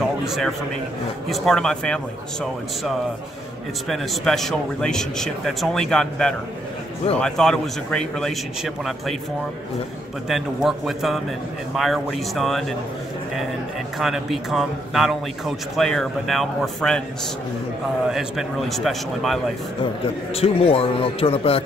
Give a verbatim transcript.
always there for me. He's part of my family, so it's uh, it's been a special relationship that's only gotten better. You know, I thought it was a great relationship when I played for him, yeah. but then to work with him and admire what he's done and and, and kind of become not only coach-player but now more friends uh, has been really special in my life. Uh, got two more, and I'll turn it back